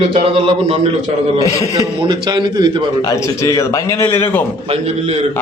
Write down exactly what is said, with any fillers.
চার হাজার লাগবে, নন নিলেও চার হাজার লাগবে। মনে চাই নিতে নিতে পারবেন। আচ্ছা ঠিক আছে, ভাঙ্গে নিলে এরকম ভাঙ্গে নিলে এরকম।